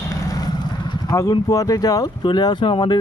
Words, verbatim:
আগুন পোহাতে চাও চলে আসো আমাদের